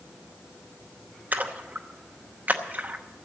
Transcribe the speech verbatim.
(no speech)